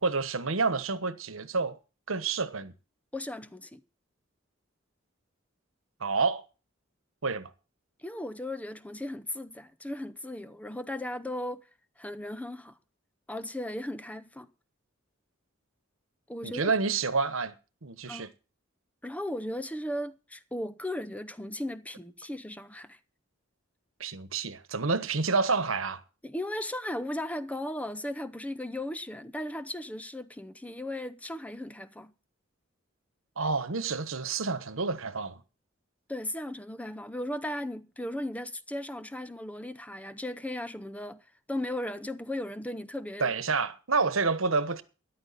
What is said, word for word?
或者什么样的生活节奏更适合你？我喜欢重庆，好，为什么？因为我就是觉得重庆很自在，就是很自由，然后大家都很人很好，而且也很开放。我觉得，你觉得你喜欢啊？你继嗯，续。然后我觉得其实我个人觉得重庆的平替是上海。平替，怎么能平替到上海啊？因为上海物价太高了，所以它不是一个优选，但是它确实是平替，因为上海也很开放。哦，你指的只是思想程度的开放吗？对，思想程度开放。比如说，大家你，比如说你在街上穿什么洛丽塔呀、J K 呀什么的，都没有人，就不会有人对你特别。等一下，那我这个不得不提。